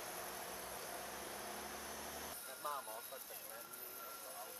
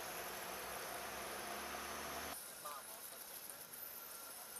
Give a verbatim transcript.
Máma azt, hogy tényleg